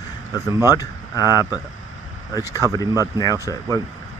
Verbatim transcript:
of the mud, uh, but it's covered in mud now, so it won't